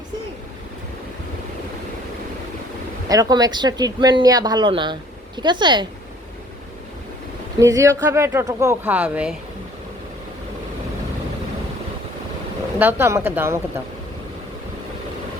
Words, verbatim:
এরকম extra treatment নেওয়া ভালো না, ঠিক আছে? নিজেও খাবে, টোটোকেও খাওয়াবে। দাও তো, আমাকে দাও, আমাকে দাও।